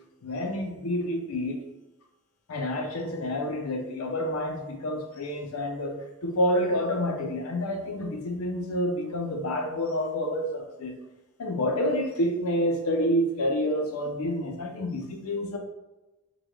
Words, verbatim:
When it- we repeat and actions in everyday life, our minds becomes trained and uh, to follow it automatically. And I think the disciplines uh, become the backbone of our success. And whatever it fitness, studies, careers, or business, I think disciplines